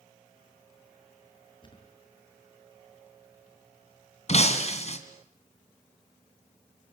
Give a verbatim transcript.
(no speech)